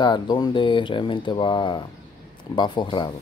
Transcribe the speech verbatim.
dónde realmente va, va forrado.